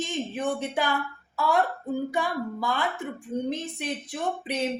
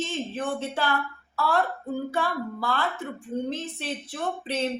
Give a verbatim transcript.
की योग्यता और उनका मातृभूमि से जो प्रेम